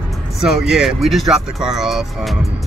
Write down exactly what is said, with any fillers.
So yeah, we just dropped the car off. Um,